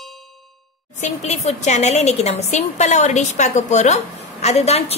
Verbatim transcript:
Simply food சேனல்ல இன்னைக்கு நம்ம சிம்பிளா ஒரு டிஷ் பார்க்க போறோம். அதுதான்